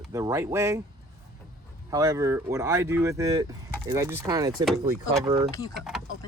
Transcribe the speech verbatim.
the right way. However, what I do with it is I just kind of typically cover. Okay. Can you co- open?